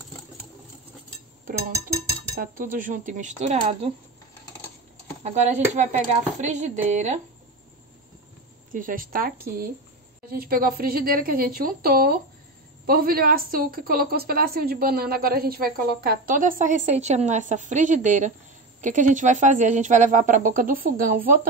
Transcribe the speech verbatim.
Pronto, tá tudo junto e misturado. Agora a gente vai pegar a frigideira, que já está aqui. A gente pegou a frigideira que a gente untou, polvilhou açúcar, colocou os pedacinhos de banana. Agora a gente vai colocar toda essa receitinha nessa frigideira. O que que a gente vai fazer? A gente vai levar para a boca do fogão, voltando.